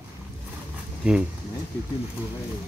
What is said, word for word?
Mmh. Ouais, c'était le forêt.